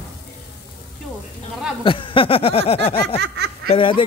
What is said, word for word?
Agarramos. Pero